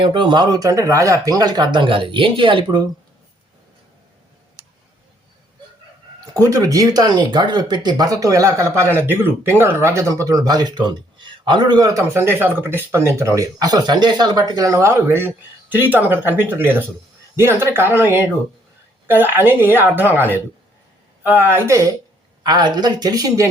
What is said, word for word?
ఏమిటో మారుతూ అంటే రాజా పింగళికి అర్థం కాలేదు. ఏం చేయాలి ఇప్పుడు? కూతురు జీవితాన్ని గాడిలో పెట్టి భర్తతో ఎలా కలపాలనే దిగులు పింగళ రాజ దంపతులను బాధిస్తోంది. అల్లుడు గారు తమ సందేశాలకు ప్రతిస్పందించడం లేదు. అసలు సందేశాలు పట్టుకెళ్ళిన వారు వెళ్ళి తిరిగి తమకు కనిపించడం లేదు. అసలు దీని అంతటి కారణం ఏంటో అనేది అర్థం కాలేదు. అయితే అందరికి తెలిసింది